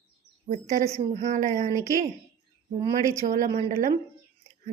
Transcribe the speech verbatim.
ఉత్తర సింహాలయానికి ఉమ్మడి చోళ మండలం